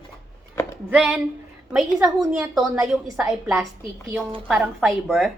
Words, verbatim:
Then, may isa ho nito na yung isa ay plastic, yung parang fiber.